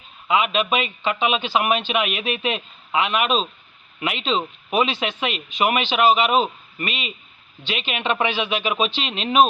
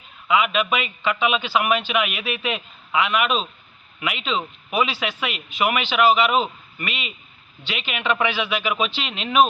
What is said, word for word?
ఆ డెబ్బై కట్టలకి సంబంధించిన ఏదైతే ఆనాడు నైటు పోలీస్ ఎస్ఐ సోమేశ్వరరావు గారు మీ జేకే ఎంటర్ప్రైజెస్ దగ్గరకు వచ్చి నిన్ను